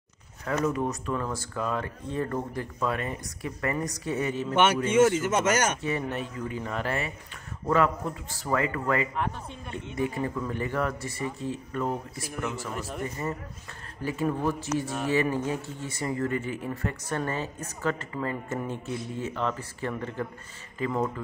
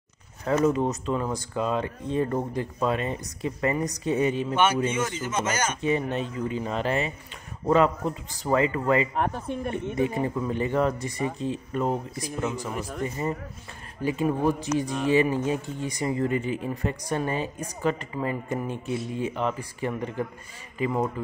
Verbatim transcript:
Hello दोस्तों नमस्कार। ये डॉग देख पा रहे हैं, इसके पेनिस के एरिया में पूरे में सूजन आ चुकी है, नई यूरिन आ रहा है और आपको वाइट वाइट देखने को मिलेगा जिसे कि लोग स्पर्म समझते हैं, लेकिन वो चीज़ ये नहीं है कि इसमें यूरिनरी इन्फेक्शन है। इसका ट्रीटमेंट करने के लिए आप इसके अंतर्गत रिमोट